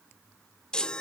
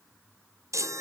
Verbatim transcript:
(no speech)